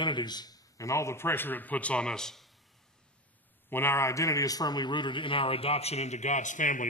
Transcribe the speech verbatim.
and all the pressure it puts on us when our identity is firmly rooted in our adoption into God's family.